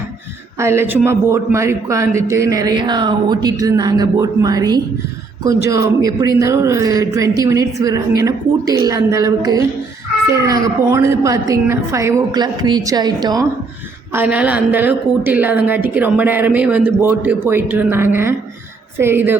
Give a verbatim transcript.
அதில் சும்மா போட் மாதிரி உட்காந்துட்டு நிறையா ஓட்டிகிட்டு இருந்தாங்க. போட் மாதிரி கொஞ்சம் எப்படி இருந்தாலும் ஒரு டுவெண்ட்டி மினிட்ஸ் வராங்க, ஏன்னா கூட்டம் இல்லை அந்தளவுக்கு. சரி, நாங்கள் போனது பார்த்திங்கன்னா ஃபைவ் ஓ கிளாக் ரீச் ஆகிட்டோம். அதனால் அந்தளவுக்கு கூட்டம் இல்லாதங்காட்டிக்கு ரொம்ப நேரமே வந்து போட்டு போயிட்டு இருந்தாங்க. சரி, இதை